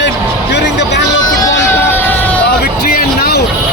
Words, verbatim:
during the Bangalore Football Cup uh, victory, and now